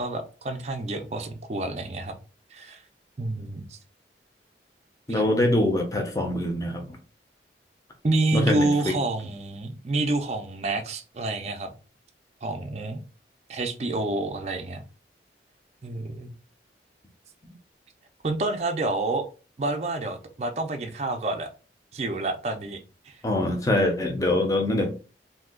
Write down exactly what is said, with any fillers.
ก็แบบค่อนข้างเยอะพอสมควรอะไรเงี้ยครับอืมเราได้ดูแบบแพลตฟอร์มอื่นไหมครับมีดูนอกจาก ข Netflix องมีดูของ Max อะไรเงี้ยครับของ เอช บี โอ ออะไรเงี้ยอืมคุณต้นครับเดี๋ยวบาสว่าเดี๋ยวบาสต้องไปกินข้าวก่อนอะหิวละตอนนี้อ๋อใช่เดี๋ยวเดี๋ยวนั่นเดี๋ยว